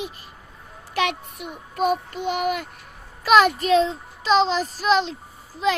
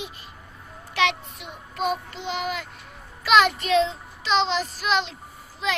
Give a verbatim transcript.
That's so popular. God, you told us really